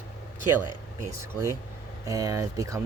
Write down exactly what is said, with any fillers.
kill it, basically, and become